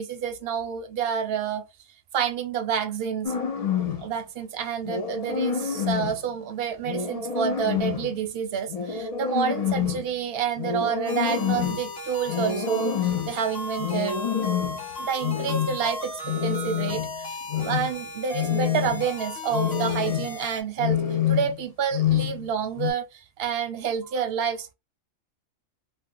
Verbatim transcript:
diseases now they are uh, finding the vaccines vaccines and uh, there is uh, so ve- medicines for the deadly diseases. The modern surgery and there are diagnostic tools also they have invented, the increased life expectancy rate, and there is better awareness of the hygiene and health. Today people live longer and healthier lives